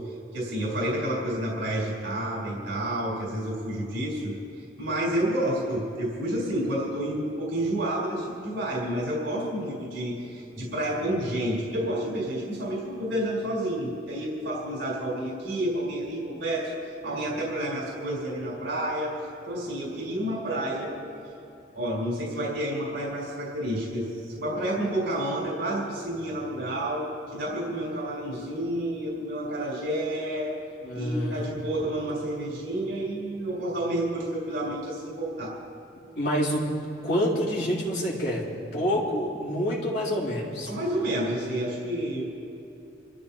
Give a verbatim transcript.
Que assim, eu falei daquela coisa da praia agitada e tal, que às vezes eu fujo disso, mas eu gosto. Eu fujo assim, quando eu tô um pouco enjoado desse tipo de vibe, mas eu gosto muito de, de praia com gente. Porque eu gosto de ver gente, principalmente quando eu tô viajando sozinho. Porque aí eu faço amizade com alguém aqui, com alguém ali, converso, alguém até pra olhar minhas coisas ali na praia. Então assim, eu queria uma praia. Ó, não sei se vai ter aí uma praia mais característica. Uma praia com pouca onda, quase piscininha natural, que dá pra eu comer um camarãozinho, comer uma acarajé, e ficar de boa tomando uma cervejinha e eu posso dar o mergulho tranquilamente assim voltar. Mas o quanto de gente você quer? Pouco, muito, mais ou menos? Mais ou menos, assim, acho que